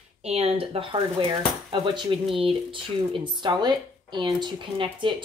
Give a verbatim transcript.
and the hardware of what you would need to install it and to connect it